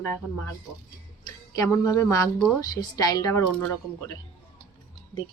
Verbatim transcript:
না এখন মাখবো, কেমন ভাবে মাখবো সে স্টাইলটা আবার অন্যরকম করে দেখি।